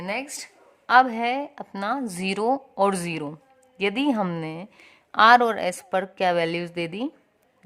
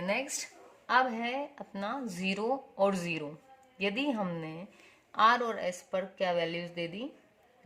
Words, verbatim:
Next अब है अपना ज़ीरो और ज़ीरो। यदि हमने आर और एस पर क्या वैल्यूज़ दे दी,